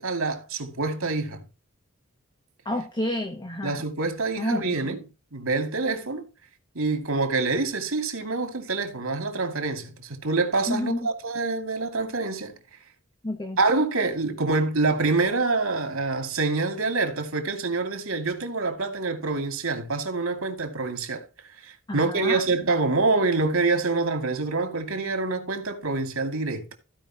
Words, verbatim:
a la supuesta hija. Ah, ok, La ajá. supuesta hija viene, ve el teléfono y como que le dice, sí, sí, me gusta el teléfono, haz la transferencia. Entonces tú le pasas los Ujú, datos de, de la transferencia. ok. Algo que, como el- la primera ah, señal de alerta fue que el señor decía, yo tengo la plata en el provincial, pásame una cuenta de provincial. No quería Ajá. hacer pago móvil, no quería hacer una transferencia a otro banco, él quería era una cuenta provincial directa.